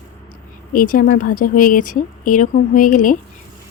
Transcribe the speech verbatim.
এই যে আমার ভাজা হয়ে গেছে, এরকম হয়ে গেলে